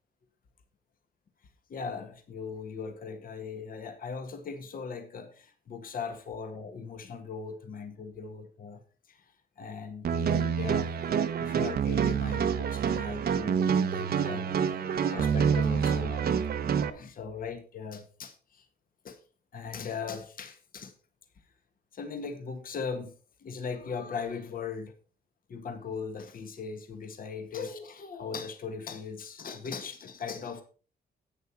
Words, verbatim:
Yeah, you you are correct. I I, I also think so. Like uh, books are for uh, emotional growth, mental growth, uh, and even they are if you are thinking of also they help you take uh, perspective also. So right, uh, and uh, something like books uh, is like your private world. You control the pieces. You decide uh, how the story feels, which kind of